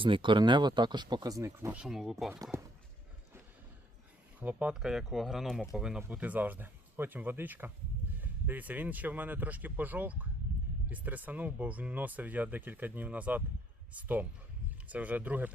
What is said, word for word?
Коренева також показник в нашому випадку. Лопатка, як у агронома, повинна бути завжди. Потім водичка. Дивіться, він ще в мене трошки пожовк і стресанув, бо вносив я декілька днів назад стомп. Це вже друге